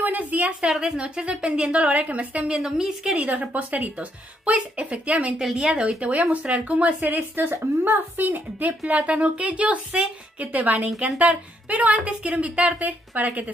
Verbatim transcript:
Buenos días, tardes, noches, dependiendo a la hora que me estén viendo mis queridos reposteritos. Pues efectivamente el día de hoy te voy a mostrar cómo hacer estos muffins de plátano que yo sé que te van a encantar. Pero antes quiero invitarte para que te